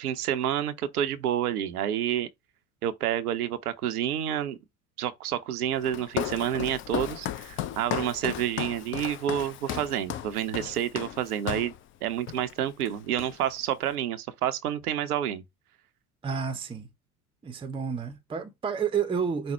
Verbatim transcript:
fim de semana que eu tô de boa ali. Aí eu pego ali, vou pra cozinha, só, só cozinho às vezes no fim de semana, nem é todos. Abro uma cervejinha ali e vou, vou fazendo. Vou vendo receita e vou fazendo. Aí é muito mais tranquilo. E eu não faço só pra mim, eu só faço quando tem mais alguém. Ah, sim. Isso é bom, né? Pa- pa- Eu, eu, eu